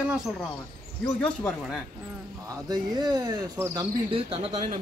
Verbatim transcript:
என்ன சொல்றான் அவன் யோ யோசிச்சு பாருங்க அதையே நம்பிட்டு தன்னைத்தானே